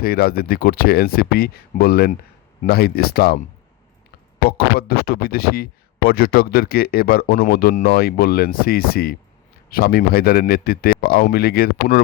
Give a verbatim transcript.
স্বার্থেই রাজনীতি করছে এনসিপি, বললেন নাহিদ ইসলাম। পক্ষপাতদুষ্ট বিদেশি পর্যটকদেরকে এবার অনুমোদন নয়, বললেন সিইসি। শামীম হায়দারের নেতৃত্বে আওয়ামী লীগের পুনর